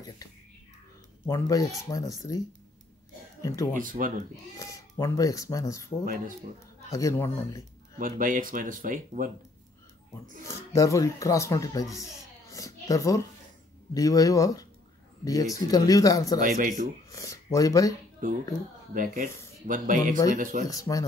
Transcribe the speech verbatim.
bracket one by x minus three into one. It's one only. one by x minus four. Minus four. Again one only. one by x minus five. one. one. Therefore, you cross multiply this. Therefore, dy over dx. You can leave the answer y as by two. Y by two. two. Bracket one by one x by minus one. X minus